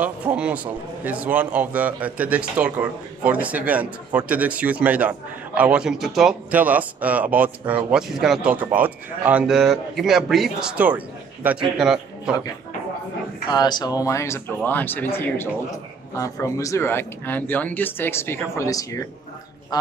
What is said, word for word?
From Mosul. He's one of the uh, TEDx talker for this event, for TEDx Youth Maidan. I want him to talk, tell us uh, about uh, what he's gonna talk about, and uh, give me a brief story that you're gonna talk. Okay. Uh, so my name is Abdullah. I'm seventeen years old. I'm from Mosul, Iraq, and the youngest TEDx speaker for this year.